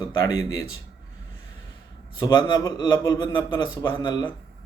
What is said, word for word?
তো তাড়িয়ে দিয়েছে। সুবহানাল্লাহ বলবেন না আপনারা? সুবহানাল্লাহ।